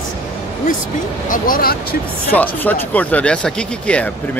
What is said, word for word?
O spin, agora Active Set. Só, só te cortando, essa aqui o que, que é? Primeiro.